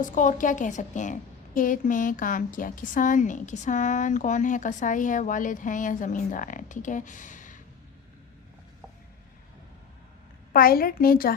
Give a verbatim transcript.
उसको और क्या कह सकते हैं? खेत में काम किया किसान ने। किसान कौन है? कसाई है, वालिद हैं या ज़मींदार है। ठीक है। पायलट ने